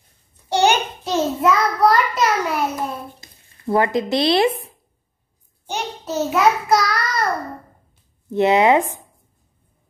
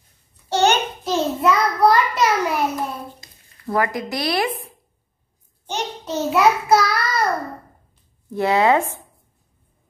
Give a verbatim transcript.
It is a watermelon. What it is? It is a cow. Yes.